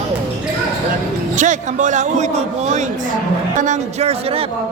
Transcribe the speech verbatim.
Check ang bola. Uy, two points. Ng jersey rep.